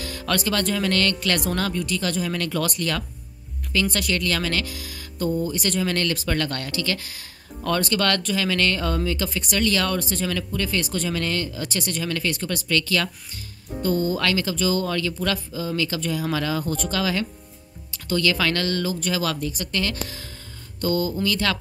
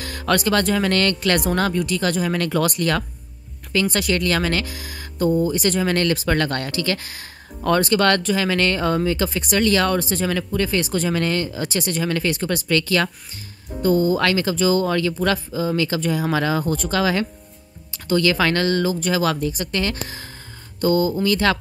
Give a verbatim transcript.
और उसके बाद जो है मैंने क्लेज़ोना ब्यूटी का जो है मैंने ग्लॉस लिया, पिंक सा शेड लिया मैंने, तो इसे जो है मैंने लिप्स पर लगाया, ठीक है। और उसके बाद जो है मैंने मेकअप फिक्सर लिया और उससे जो है मैंने पूरे फेस को जो है मैंने अच्छे से जो है मैंने फेस के ऊपर स्प्रे किया। तो आई मेकअप जो और ये पूरा मेकअप जो है हमारा हो चुका हुआ है। तो ये फाइनल लुक जो है वो आप देख सकते हैं। तो उम्मीद है आप